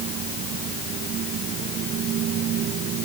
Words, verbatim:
(no speech)